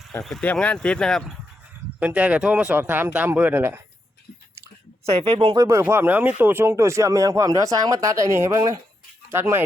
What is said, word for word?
เตรียมงานติดนะครับสนใจก็โทรมาสอบถามตามเบอร์นั่นแหละใส่ไฟบงไฟเบอร์พร้อมแล้วมีตู้ชงตู้เสียบมีอย่างพร้อมเดี๋ยวสร้างมาตัดไอ้นี่ให้เบิ่งนะตัดใหม่